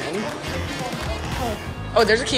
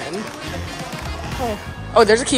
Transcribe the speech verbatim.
Oh, oh, there's a key.